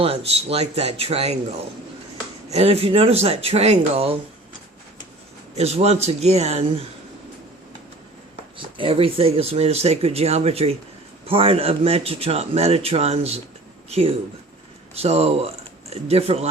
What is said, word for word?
balance like that triangle. And if you notice, that triangle is once again, everything is made of sacred geometry, part of Metatron, Metatron's cube. So different